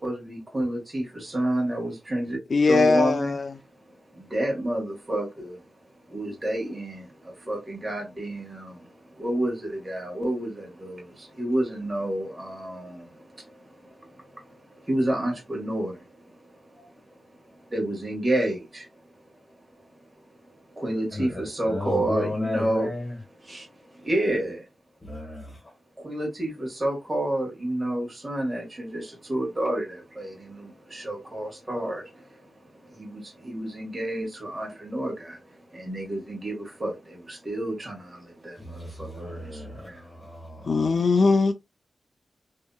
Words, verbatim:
supposed to be Queen Latifah's son that was transitioned yeah. to a woman. That motherfucker was dating a fucking goddamn, what was it, a guy? What was that dude? He wasn't no, um, he was an entrepreneur that was engaged. Queen Latifah's so-called, you know, yeah. Wow. Queen Latifah's so-called, you know, son that transitioned to a daughter that played in a show called Stars. He was he was engaged to an entrepreneur guy, and niggas didn't give a fuck. They were still trying to let that motherfucker on Instagram. Mm-hmm.